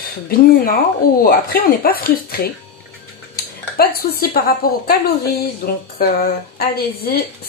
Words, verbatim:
بنينه وابري on n'est pas frustré. Pas de soucis par rapport aux calories, donc euh, allez-y,